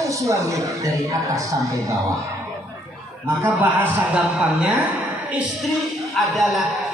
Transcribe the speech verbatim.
suami dari atas sampai bawah. Maka bahasa gampangnya istri adalah